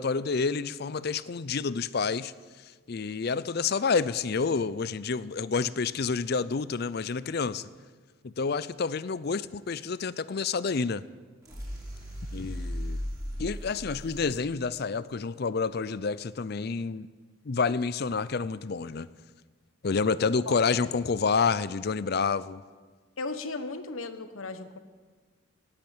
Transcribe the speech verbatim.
dele de forma até escondida dos pais. E era toda essa vibe, assim. Eu, hoje em dia, eu gosto de pesquisa hoje de adulto, né? Imagina criança. Então, eu acho que talvez meu gosto por pesquisa tenha até começado aí, né? E, e assim, eu acho que os desenhos dessa época, junto com o Laboratório de Dexter, também vale mencionar que eram muito bons, né? Eu lembro até do Coragem com o Covarde, Johnny Bravo. Eu tinha muito medo do Coragem com